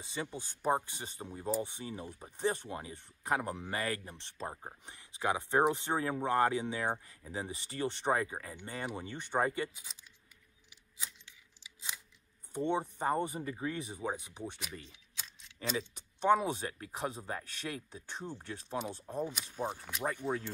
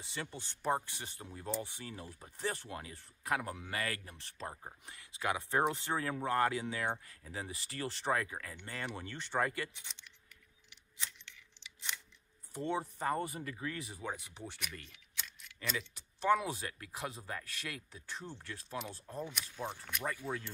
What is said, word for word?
a simple spark system. We've all seen those, but this one is kind of a magnum sparker. It's got a ferrocerium rod in there, and then the steel striker. And man, when you strike it, four thousand degrees is what it's supposed to be. And it funnels it because of that shape. The tube just funnels all of the sparks right where you